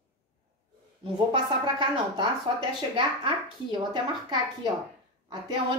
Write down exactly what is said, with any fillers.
Não vou passar pra cá não, tá? Só até chegar aqui. Eu vou até marcar aqui, ó. Até onde